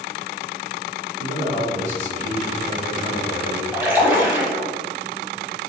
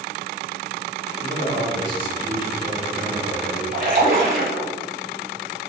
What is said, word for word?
Even on that basis, the beach is going to be